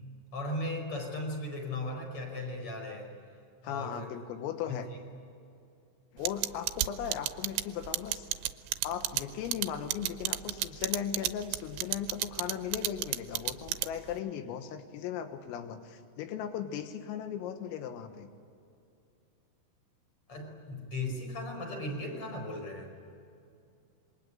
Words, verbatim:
और हमें कस्टम्स भी देखना होगा ना, क्या क्या ले जा रहे हैं। हाँ और हाँ बिल्कुल, वो तो है। किसी और आपको पता है, आपको मैं एक चीज बताऊंगा, आप यकीन नहीं मानोगे, लेकिन आपको स्विट्जरलैंड के अंदर स्विट्जरलैंड का तो खाना मिलेगा ही मिलेगा, वो तो हम ट्राई करेंगे, बहुत सारी चीजें मैं आपको खिलाऊंगा, लेकिन आपको देसी खाना भी बहुत मिलेगा वहां पे। अ, देसी खाना मतलब इंडियन खाना बोल रहे हैं?